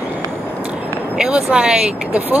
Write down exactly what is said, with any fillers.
it was like the food